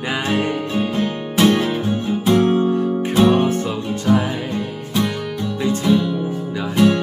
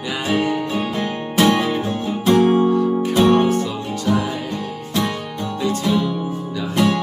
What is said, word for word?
ขอส่งใจไปถึง